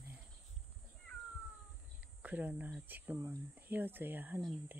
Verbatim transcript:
그러나 지금은 헤어져야 하는데